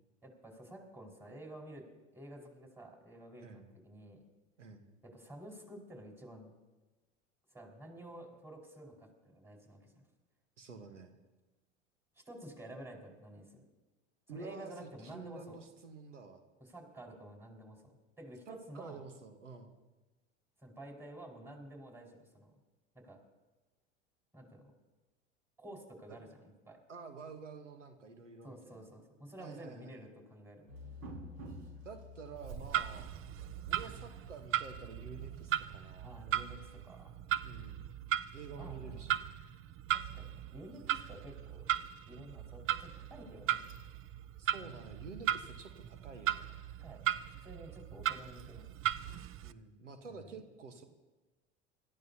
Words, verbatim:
やっぱさ、昨今さ、映画を見る、映画好きでさ、映画を見るってなった時に、うん、やっぱサブスクってのが一番さ、何を登録するのかっていうのが大事なわけじゃん。そうだね。一つしか選べないと何にする？それ映画じゃなくても何でもそう。質問だわ。サッカーとかは何でもそう。だけど一つの、そう、うん、その媒体はもう何でも大丈夫。その、なんか、なんていうの、コースとかがあるじゃん、いっぱい。ああ、ワウワウのなんかいろいろ。そうそうそうそう。もうそれは全部見れると考える。だったら、まあ、俺はサッカー見たいから ユーネクスト かな。ああ、ユーネクスト か。うん。映画も見れるし。確かに。ユーネクスト は結構、いろんなやつあって高いけどね。そうなの、ユーネクスト ちょっと高いよね。はい。普通にちょっと大人向けの。うん。まあ、ただ結構そ、